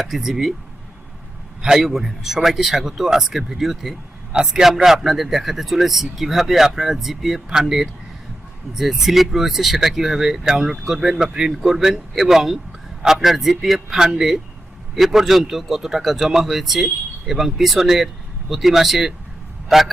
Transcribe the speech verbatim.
চাকরিজীবী ভাই ও বোনেরা সবাইকে স্বাগত আজকের ভিডিওতে। আজকে আমরা আপনাদের দেখাতে চলেছি কিভাবে আপনারা জিপিএফ ফান্ডের যে স্লিপ রয়েছে সেটা কিভাবে ডাউনলোড করবেন বা প্রিন্ট করবেন এবং আপনার জিপিএফ ফান্ডে এ পর্যন্ত কত টাকা জমা হয়েছে এবং পিছনের প্রতি মাসে টাকা